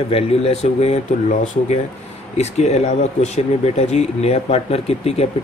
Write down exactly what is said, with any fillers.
Value less हो गए हैं तो लॉस हो गया है। इसके अलावा क्वेश्चन में बेटा जी नया पार्टनर कितनी कैपिटल